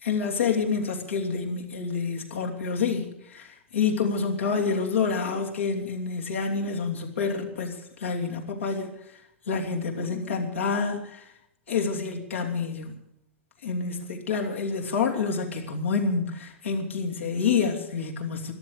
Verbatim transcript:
en la serie, mientras que el de, el de Scorpio sí. Y como son caballeros dorados, que en, en ese anime son súper, pues, la divina papaya, la gente pues encantada. Eso sí, el camello. En este, claro, el de Thor lo saqué como en, en quince días. Y dije, como esto